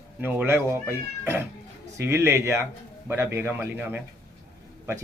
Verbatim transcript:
ને ઓલાવ્યો પછી સિવિલ લઈ ગયા બધા ભેગા મળીને અમે.